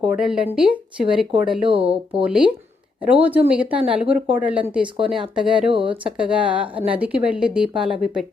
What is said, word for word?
కోడళ్ళండి, చివరి కోడలు పోలి రోజు మిగతా నలుగురు కోడళ్ళని తీసుకొని అత్తగారు చక్కగా నదికి వెళ్ళి దీపాలు అవి పెట్టి